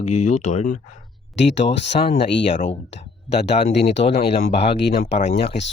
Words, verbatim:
mag-U-turn dito sa Naiya Road. Dadaan din ito ng ilang bahagi ng Parañaque